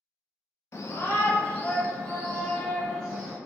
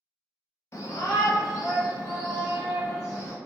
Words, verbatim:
(no speech)